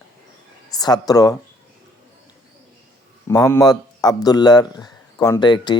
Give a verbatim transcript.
ছাত্র মোহাম্মদ আবদুল্লাহর কণ্ঠে একটি